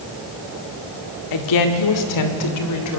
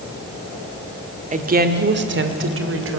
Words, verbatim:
Again he was tempted to return